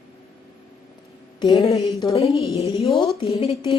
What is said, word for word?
தேடலில் தொடங்கி எதையோ தேடி தேடி